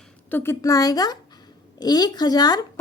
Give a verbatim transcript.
तो कितना आएगा एक हज़ार